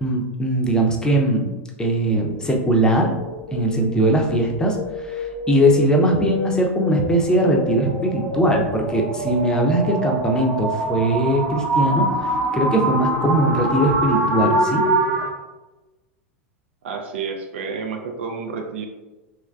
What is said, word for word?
mm, mm, digamos que mm, eh, secular en el sentido de las fiestas y decide más bien hacer como una especie de retiro espiritual, porque si me hablas de que el campamento fue cristiano, creo que fue más como un retiro espiritual, ¿sí? Así es, fue más que todo un retiro.